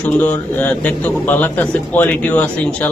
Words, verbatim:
সুন্দর, দেখতে খুব ভালো লাগতেছে, কোয়ালিটিও আছে ইনশাআল্লাহ।